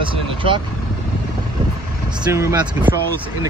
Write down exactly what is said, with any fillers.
In the truck, steering wheel mounted controls in the